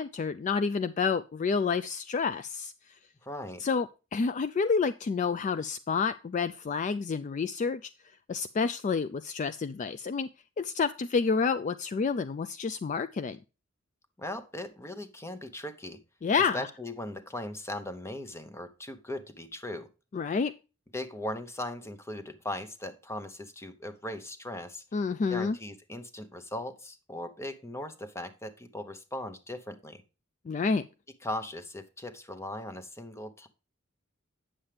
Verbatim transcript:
or not even about real life stress. Right. So, I'd really like to know how to spot red flags in research, especially with stress advice. I mean, it's tough to figure out what's real and what's just marketing. Well, it really can be tricky, Yeah, especially when the claims sound amazing or too good to be true. right? Big warning signs include advice that promises to erase stress, Mm-hmm. guarantees instant results, or ignores the fact that people respond differently. Right. Be cautious if tips rely on a single